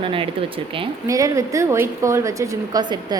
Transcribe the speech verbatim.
நான் எடுத்து வச்சுருக்கேன். மிரர் வித்து ஒயிட் பர்ல் வச்ச ஜும்கா செட்